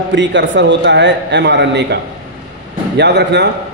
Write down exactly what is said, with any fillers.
Precursor होता है mRNA का, याद रखना।